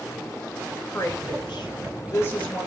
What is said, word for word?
crayfish. This is one